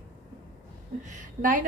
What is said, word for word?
nine